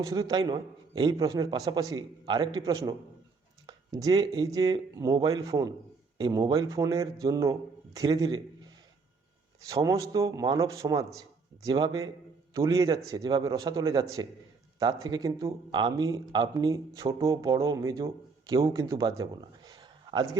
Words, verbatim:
শুধু তাই নয়, এই প্রশ্নের পাশাপাশি আরেকটি প্রশ্ন যে এই যে মোবাইল ফোন, এই মোবাইল ফোনের জন্য ধীরে ধীরে সমস্ত মানব সমাজ যেভাবে তলিয়ে যাচ্ছে, যেভাবে রসাতলে যাচ্ছে, তার থেকে কিন্তু আমি, আপনি, ছোট বড় মেজো কেউ কিন্তু বাদ যাব না। আজকে